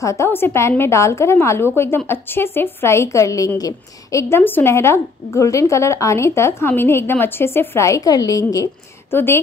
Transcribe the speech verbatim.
था उसे पैन में डालकर हम आलूओं को एकदम अच्छे से फ्राई कर लेंगे। एकदम सुनहरा गोल्डन कलर आने तक हम इन्हें एकदम अच्छे से फ्राई कर लेंगे। तो देख